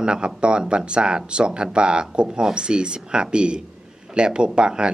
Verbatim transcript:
นำรับตอนวันศาสตร์สองธันวาคมครบรอบสี่สิบห้าปีและพบปะหา